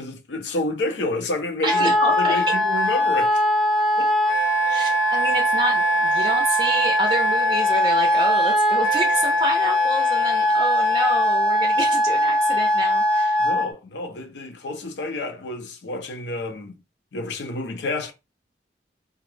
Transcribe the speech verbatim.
It's so ridiculous. I mean, they make they make people remember it. I mean, it's not you don't see other movies where they're like, "Oh, let's go pick some pineapples," and then, "Oh no, we're gonna get into an accident now." No, no. The, the closest I got was watching. Um, you ever seen the movie Cast?